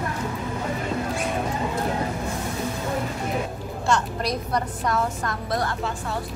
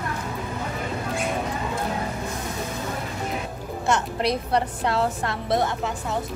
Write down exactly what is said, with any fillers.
Kak, prefer saus sambal apa saus